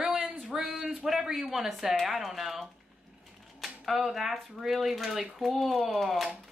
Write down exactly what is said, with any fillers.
ruins, runes, whatever you want to say. I don't know. Oh, that's really, really cool.